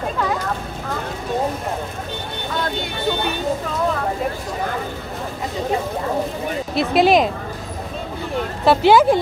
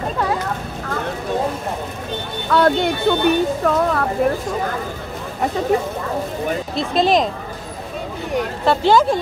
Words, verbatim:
आगे एक सौ बीस सौ आप डेढ़ सौ ऐसा क्यों? किसके लिए? सफिया के लिए?